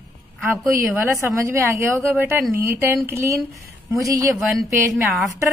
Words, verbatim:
आपको ये वाला समझ में आ गया होगा बेटा, नीट एंड क्लीन। मुझे ये वन पेज में आफ्टर